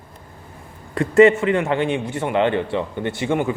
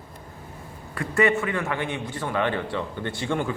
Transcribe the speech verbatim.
그때 풀이는 당연히 무지성 나열이었죠. 근데 지금은 그렇게